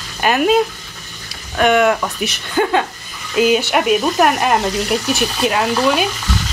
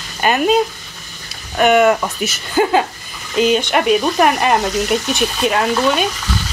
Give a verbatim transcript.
enni, ö, azt is. És ebéd után elmegyünk egy kicsit kirándulni,